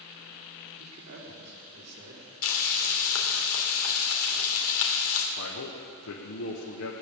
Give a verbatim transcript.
I hope that you will forget